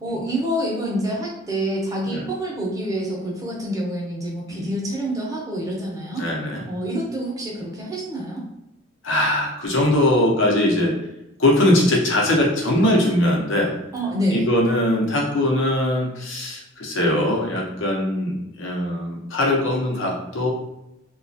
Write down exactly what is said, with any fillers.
어 이거 이거 인제 할 때 자기 네. 폼을 보기 위해서 골프 같은 경우에는 인제 뭐 비디오 촬영도 하고 이러잖아요. 네네. 어 이것도 혹시 그렇게 하시나요? 아 그 정도까지 이제 골프는 진짜 자세가 정말 중요한데 어 네. 이거는 탁구는 글쎄요. 약간 어 팔을 꺾는 각도